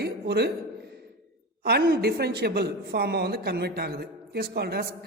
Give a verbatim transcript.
ஒரு அன்டிஃபரன்ஷியபிள் ஃபார்மாக வந்து கன்வெர்ட் ஆகுது. Is called as